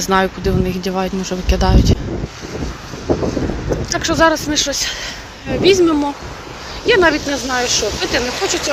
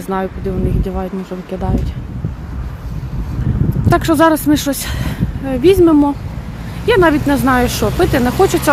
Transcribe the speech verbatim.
Не знаю, куди вони їх дівають, може викидають. Так що зараз ми щось візьмемо. Я навіть не знаю, що пити не хочеться.